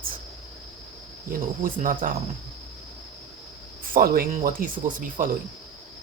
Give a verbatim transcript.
you know, who is not um, following what he's supposed to be following.